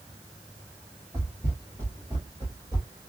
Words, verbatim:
(no speech)